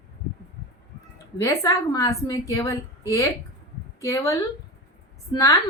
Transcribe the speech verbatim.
वैशाख मास में केवल एक केवल स्नान